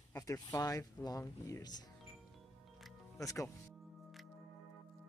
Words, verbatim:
after five long years. Let's go.